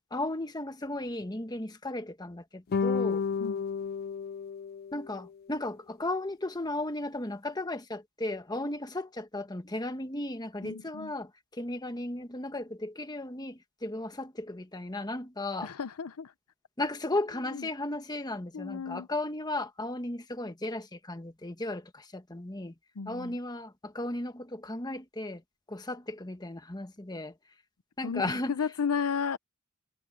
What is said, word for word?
青鬼さんがすごい人間に好かれてたんだけど、なんか、なんか赤鬼とその青鬼が多分仲違いしちゃって、青鬼が去っちゃった後の手紙に、なんか実は君が人間と仲良くできるように自分は去っていくみたいな、なんか、なんかすごい悲しい話なんですよ。なんか赤鬼は青鬼にすごいジェラシー感じて意地悪とかしちゃったのに、うん、青鬼は赤鬼のことを考えてこう去っていくみたいな話で、なんか複雑な